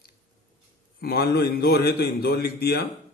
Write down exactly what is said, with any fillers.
मान लो इंदौर है तो इंदौर लिख दिया।